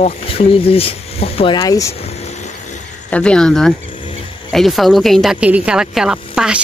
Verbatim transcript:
fluidos corporais. Tá vendo? Ele falou que ainda aquele, aquela, aquela parte